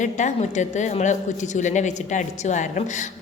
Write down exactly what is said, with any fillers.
ഇട്ട മുറ്റത്ത് നമ്മൾ കുറ്റിച്ചൂലനെ വെച്ചിട്ട് അടിച്ചു വാരണം.